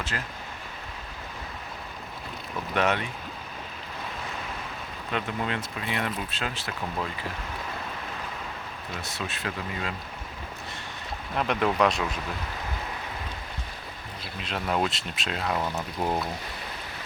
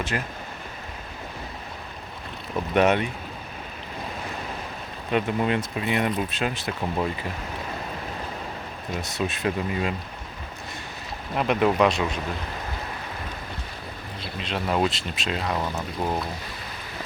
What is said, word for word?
Oddali. Prawdę mówiąc, powinienem był wsiąść taką bojkę. Teraz sobie uświadomiłem. Ja będę uważał, żeby, żeby mi żadna łódź nie przejechała nad głową.